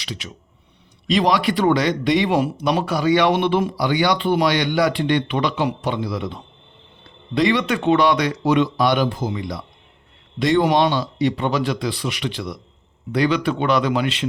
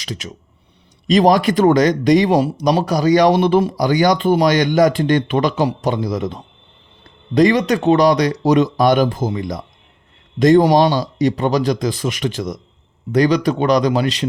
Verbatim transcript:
സൃഷ്ടിച്ചു. ഈ വാക്യത്തിലൂടെ ദൈവം നമുക്കറിയാവുന്നതും അറിയാത്തതുമായ എല്ലാറ്റിൻ്റെയും തുടക്കം പറഞ്ഞു തരുന്നു. ദൈവത്തെ കൂടാതെ ഒരു ആരംഭവുമില്ല. ദൈവമാണ് ഈ പ്രപഞ്ചത്തെ സൃഷ്ടിച്ചത്. ദൈവത്തെ കൂടാതെ മനുഷ്യൻ